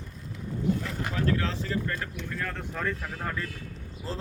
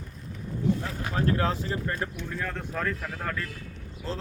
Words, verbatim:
ਮੈਂ ਸਰਪੰਚ ਗਰਾਜ ਸਿੰਘ ਪਿੰਡ ਪੂਨੀਆਂ ਤੇ ਸਾਰੀ ਸੰਗਤ ਸਾਡੀ